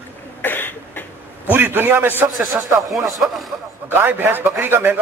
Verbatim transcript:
पूरी दुनिया में सबसे सस्ता खून इस वक्त गाय भैंस बकरी का महंगा